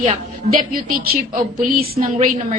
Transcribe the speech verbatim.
Deputy Chief of Police ng Ray number